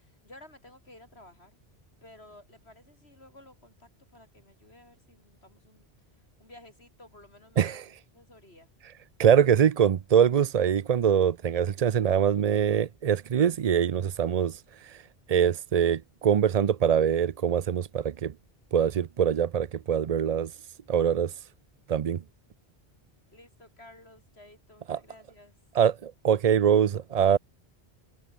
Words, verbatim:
Yo ahora me tengo que ir a trabajar, pero ¿le parece si luego lo contacto para que me ayude a ver si montamos un, un viajecito, por lo menos me da asesoría? Claro que sí, con todo el gusto. Ahí cuando tengas el chance nada más me escribes y ahí nos estamos este, conversando para ver cómo hacemos para que puedas ir por allá, para que puedas ver las auroras también. Listo, Carlos, Chaito, Ah, muchas gracias. ah, ok, Rose.